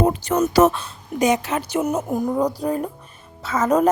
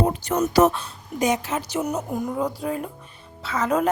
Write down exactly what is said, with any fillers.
পর্যন্ত দেখার জন্য অনুরোধ রইল। ভালো